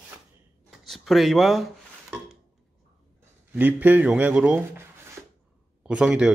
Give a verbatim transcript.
스프레이와 리필 용액으로 구성이 되어